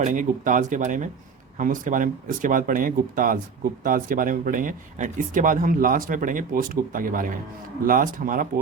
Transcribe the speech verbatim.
पढ़ेंगे गुप्ताज के बारे में, हम उसके बारे में इसके बाद पढ़ेंगे गुप्ताज गुप्ताज के बारे में पढ़ेंगे। एंड इसके बाद हम लास्ट में पढ़ेंगे पोस्ट गुप्ता के बारे में। लास्ट हमारा